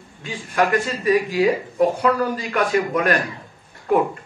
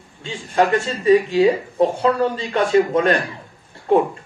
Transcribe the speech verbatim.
সার্কাসিতে গিয়ে অক্ষর নন্দীর কাছে বলেন কোট